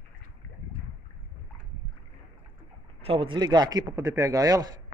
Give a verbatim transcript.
Só vou desligar aqui para poder pegar ela.